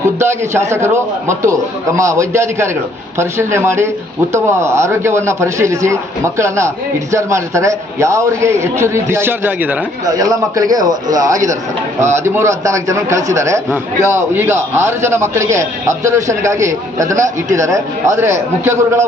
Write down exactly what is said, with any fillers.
ಖುದ್ದಾಗಿ ಶಾಸಕರು ಮತ್ತು ತಮ್ಮ ವೈದ್ಯಾಧಿಕಾರಿಗಳು ಪರಿಶೀಲನೆ ಮಾಡಿ ಉತ್ತಮ ಆರೋಗ್ಯವನ್ನು ಪರಿಶೀಲಿಸಿ ಮಕ್ಕಳನ್ನು ಡಿಸ್ಚಾರ್ಜ್ ಮಾಡಿರ್ತಾರೆ. ಯಾವರಿಗೆ ಹೆಚ್ಚು ರೀತಿ ಡಿಸ್ಚಾರ್ಜ್ ಆಗಿದ್ದಾರೆ ಎಲ್ಲ ಮಕ್ಕಳಿಗೆ ಆಗಿದ್ದಾರೆ ಸರ್. ಹದಿಮೂರು ಹದಿನಾಲ್ಕು ಜನ ಕಳಿಸಿದ್ದಾರೆ. ಈಗ ಆರು ಜನ ಮಕ್ಕಳಿಗೆ ಅಬ್ಸರ್ವೇಷನ್ಗಾಗಿ ಅದನ್ನು ಇಟ್ಟಿದ್ದಾರೆ. ಆದರೆ ಮುಖ್ಯ ಗುರುಗಳ